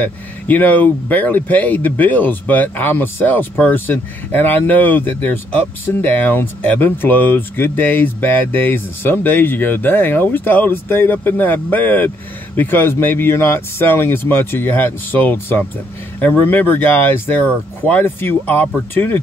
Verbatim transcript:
you know, barely paid the bills, but I'm a salesperson, and I know that there's ups and downs, ebb and flows, good days, bad days, and some days you go, dang, I wish I would have stayed up in that bed, because maybe you're not selling as much or you hadn't sold something. And remember, guys, there are quite a few opportunities